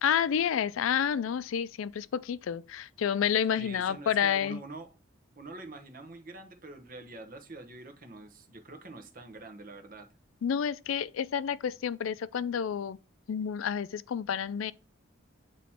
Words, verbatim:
Ah, diez. Ah, no, sí, siempre es poquito. Yo me lo Sí, es imaginaba una por ciudad, uno, ahí. uno, uno lo imagina muy grande, pero en realidad la ciudad yo creo que no es, yo creo que no es tan grande, la verdad. No, es que esa es la cuestión, por eso cuando mm, a veces comparan